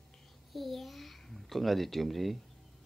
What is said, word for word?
Iya. Kok nggak dicium sih?